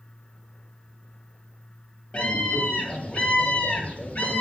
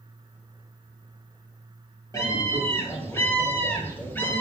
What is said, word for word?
(no speech)